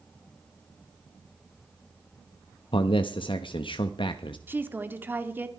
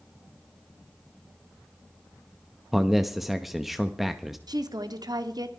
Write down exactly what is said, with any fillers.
On this, the secretary shrunk back and was... She's going to try to get